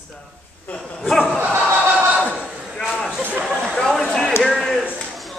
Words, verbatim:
stuff. Gosh, I want you to hear it is.